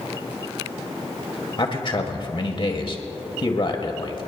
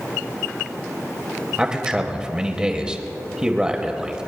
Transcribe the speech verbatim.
After traveling for many days, he arrived at length.